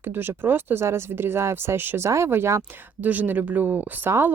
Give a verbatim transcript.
Дуже просто. Зараз відрізаю все, що зайве. Я дуже не люблю сало.